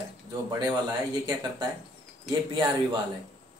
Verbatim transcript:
जो बड़े वाला है ये क्या करता है, ये पीआरवी वाल है,